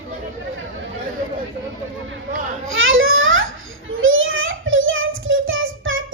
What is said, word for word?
Hello, me I